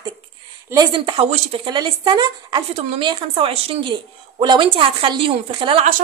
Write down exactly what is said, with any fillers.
لازم تحوشي في خلال السنه ألف وتمنمية وخمسة وعشرين جنيه، ولو انت هتخليهم في خلال عشر